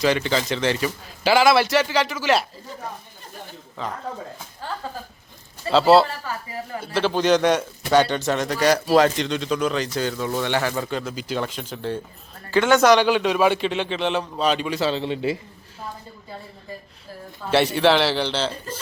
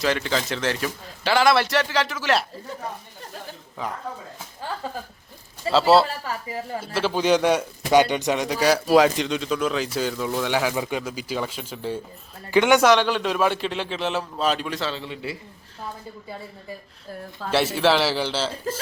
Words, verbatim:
വലിച്ചുവാരിട്ട് കാണിച്ചിരുന്നതായിരിക്കും. Tada വലിച്ചുവാരിട്ട് കാണിച്ചു കൊടുക്കൂലേ? ആ അപ്പോൾ ഇതൊക്കെ പുതിയ പാറ്റേൺസ് ആണ്. ഇതൊക്കെ മൂവായിരത്തി ഇരുന്നൂറ്റി തൊണ്ണൂറ് റേഞ്ച് വരുന്നുള്ളൂ. നല്ല ഹാൻഡ് വർക്ക് വരുന്ന ബിറ്റ് കളക്ഷൻസ് ഉണ്ട്. കിടിലൻ സാധനങ്ങളുണ്ട്, ഒരുപാട് കിടിലം കിടിലം അടിപൊളി സാധനങ്ങളുണ്ട്. ഇതാണ് ഞങ്ങളുടെ